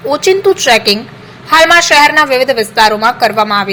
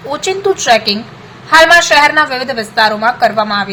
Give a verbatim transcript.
ઓચિંતું tracking હાલમાં શહેરના વિવિધ વિસ્તારોમાં કરવામાં આવી